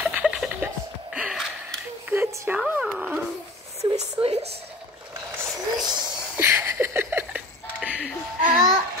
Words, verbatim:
Good job. Swish, swish. Swish. uh.